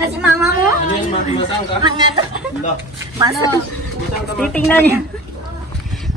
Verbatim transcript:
Si mama mo? Ano yung masang ka? Mga to. Masang. Titingnan niya.